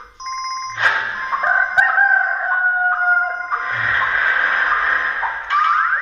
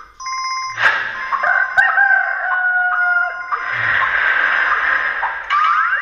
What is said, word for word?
(no speech)